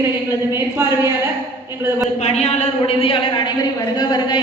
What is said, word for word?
எங்களது மேற்பார்வையாளர், எங்களது பணியாளர், உதவியாளர் அனைவரும் வருக வருக